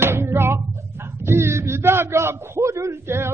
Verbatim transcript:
生啊，记笔那个哭就是这样。